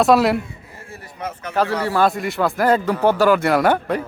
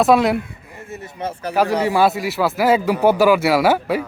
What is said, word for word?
মাছ আনলেন কাজলি মাছ ইলিশ মাছ না একদম পদ্মার অরিজিনাল না ভাই